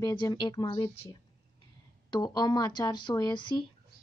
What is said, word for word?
બે જેમ એકમાં વેચીએ તો અમાં ચારસો એંસી,